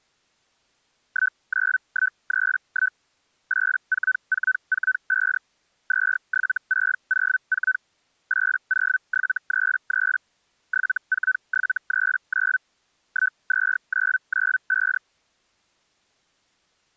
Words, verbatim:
(no speech)